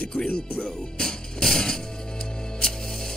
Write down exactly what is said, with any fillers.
The Grill Bro.